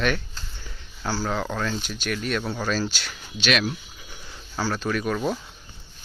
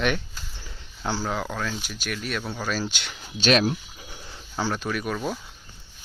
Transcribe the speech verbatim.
আমরা orange jelly এবং orange jam আমরা তৈরি করব।